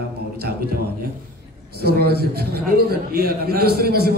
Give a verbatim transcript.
mau dicabut cowoknya. Suruh aja. Dulu kan. Iya, karena industri masih